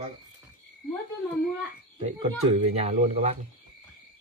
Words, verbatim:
Đấy, con chửi về nhà luôn các bác.